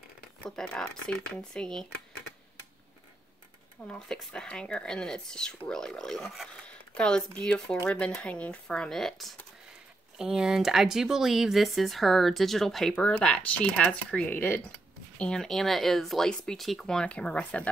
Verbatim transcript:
flip it up so you can see. And I'll fix the hanger, and then it's just really, really long. Got all this beautiful ribbon hanging from it. And I do believe this is her digital paper that she has created. And Anna is Lace Boutique One. I can't remember if I said that.